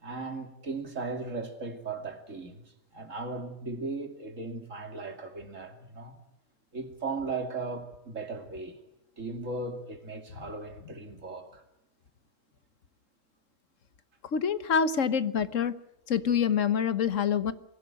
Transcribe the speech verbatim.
and king size respect for the teams. And our debate, it didn't find like a winner, you know, it found like a better way. Teamwork, it makes Halloween dream work. Couldn't have said it better. So, to a memorable Halloween